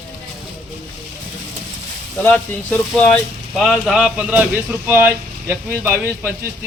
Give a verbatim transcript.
चला तीनशे रुपये, पाच दहा पंधरा वीस रुपये, एकवीस बावीस पंचवीस